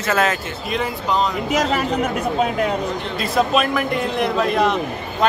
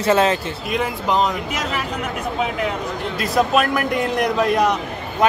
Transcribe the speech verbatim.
Heroines బాగుంది. Disappointment ఏం లేదు భయ్యా.